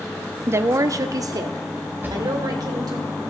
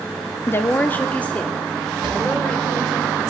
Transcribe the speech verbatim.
The more shook his head.